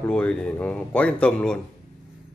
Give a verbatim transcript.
nuôi thì nó quá yên tâm luôn.